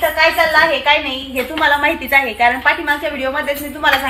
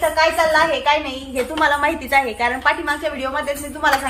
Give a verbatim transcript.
काय चाललं आहे काय नाही हे तुम्हाला माहितीच आहे, कारण पाठीमागच्या व्हिडिओमध्येच मी तुम्हाला